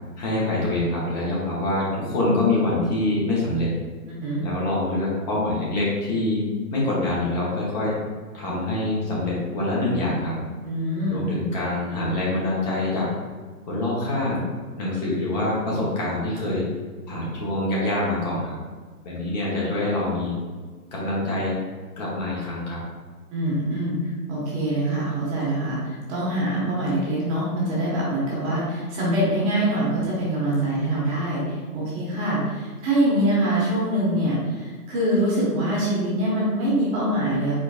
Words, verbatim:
ให้อภัยตัวเองครับและยอมรับว่าทุกคนก็มีวันที่ไม่สำเร็จอือฮึแล้วลองเลือกเป้าหมายเล็กๆที่ไม่กดดันแล้วค่อยๆทำให้สำเร็จวันละหนึ่งอย่างครับอืมรวมถึงการหาแรงบันดาลใจจากคนรอบข้างหนังสือหรือว่าประสบการณ์ที่เคยผ่านช่วงยากๆมาก่อนครับแบบนี้เนี่ยจะช่วยให้เรามีกำลังใจกลับมาอีกครั้งครับ อืมอืมโอเคเลยค่ะเข้าใจแล้วค่ะต้องหาเป้าหมายเล็กๆเนาะมันจะได้แบบเหมือนกับว่าสำเร็จได้ง่ายหน่อยก็จะเป็นกำลังใจให้เราได้โอเคค่ะถ้าอย่างงี้นะคะช่วงหนึ่งเนี่ยคือรู้สึกว่าชีวิตเนี่ยมันไม่มีเป้าหมายเลย